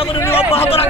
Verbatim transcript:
Menunggu apa